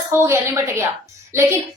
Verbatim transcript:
हो गया, निपट गया। लेकिन